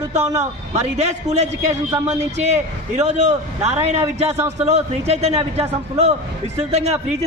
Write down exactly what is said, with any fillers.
మరి ఇదే school education సంబంధించి ఈరోజు నారాయణ విద్యా సంస్థలో శ్రీ చైతన్య విద్యా సంస్థలో విస్తృతంగా ఫ్రీ